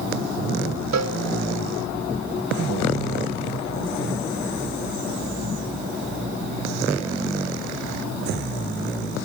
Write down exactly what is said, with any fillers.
(no speech)